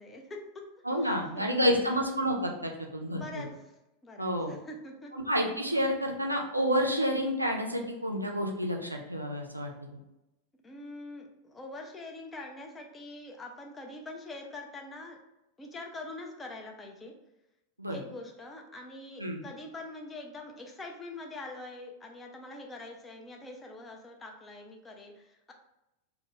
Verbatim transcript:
हो ना आणि गैरसमज पण होतात त्याच्यातून भरपूर. बऱ्याच, बऱ्याच. हो. मग माहिती शेअर करताना ओव्हर शेअरिंग टाळण्यासाठी कोणत्या गोष्टी लक्षात ठेवाव्या असं वाटतं तुम्हाला? अं, ओव्हर शेअरिंग टाळण्यासाठी आपण कधी पण शेअर करताना विचार करूनच करायला पाहिजे. बरं. एक गोष्ट आणि हं. कधी पण म्हणजे एकदम एक्साइटमेंटमध्ये आलोय आणि आता मला हे करायचंय, मी आता हे सर्व असं टाकलंय, मी करेल.